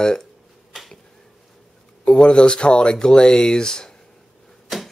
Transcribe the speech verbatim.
Uh, what are those called? A glaze.